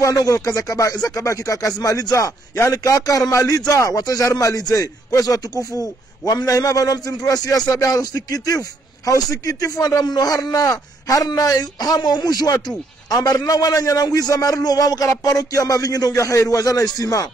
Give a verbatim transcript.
panongo kaza kabaki kakazimaliza yani kakarmaliza watajarmalize kwezo watukufu wamnahima bana mtu wa siasa ba usikitifu hausikitifu anda mno harna harna hamo muju watu ambarna wana nyanangwiza marlo wao kala parokia mavingi ndonga hairi wajana isima